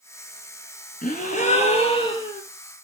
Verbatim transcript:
(no speech)